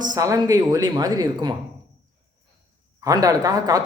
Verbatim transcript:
சலங்கை ஒலி மாதிரி இருக்குமா. ஆண்டாளுக்காக காத்து